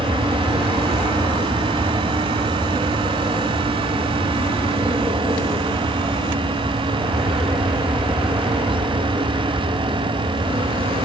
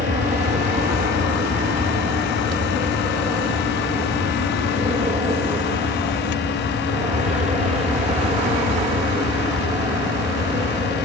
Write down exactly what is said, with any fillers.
(no speech)